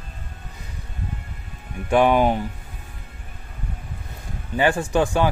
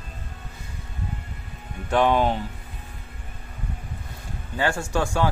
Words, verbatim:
Então, nessa situação